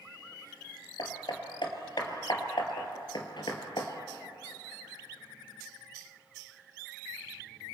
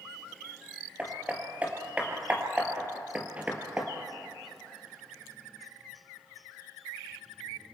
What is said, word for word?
(no speech)